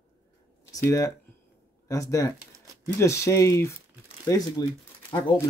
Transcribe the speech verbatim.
See that? That's that. You just shave, basically, I can open